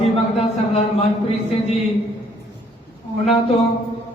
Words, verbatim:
ਮੰਗਦਾ ਸਰਦਾਰ ਮਨਪ੍ਰੀਤ ਸਿੰਘ ਜੀ ਉਹਨਾਂ ਤੋਂ